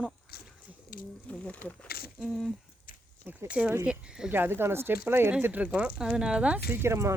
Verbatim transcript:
சரி okay okay அதுக்கான ஸ்டெப்லாம் எடுத்துகிட்டு இருக்கோம். அதனால தான் சீக்கிரமாக